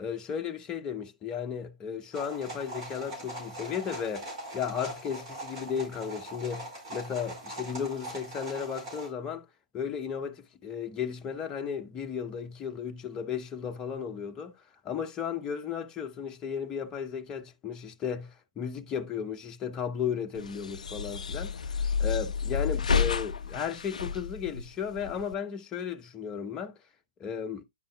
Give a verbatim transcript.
e, şöyle bir şey demişti. Yani e, şu an yapay zekalar çok iyi seviyede ve ya artık eskisi gibi değil kanka. Şimdi mesela işte bin dokuz yüz seksenlere baktığın zaman böyle inovatif e, gelişmeler hani bir yılda, iki yılda, üç yılda, beş yılda falan oluyordu. Ama şu an gözünü açıyorsun işte yeni bir yapay zeka çıkmış, işte müzik yapıyormuş, işte tablo üretebiliyormuş falan filan. Ee, yani e, her şey çok hızlı gelişiyor ve ama bence şöyle düşünüyorum ben.